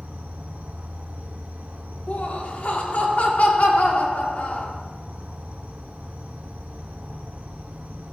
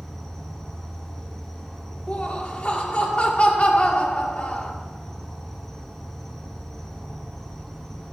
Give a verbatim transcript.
(no speech)